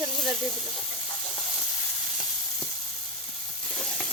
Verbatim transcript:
গুঁড়া দিয়ে দিলাম।